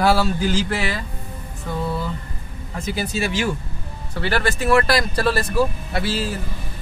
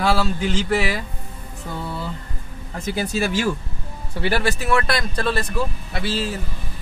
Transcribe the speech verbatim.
हम दिल्ली पे है, सो as you can see the view. So without wasting more time, चलो let's go. अभी